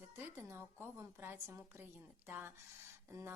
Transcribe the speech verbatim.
присвятити науковим працям України та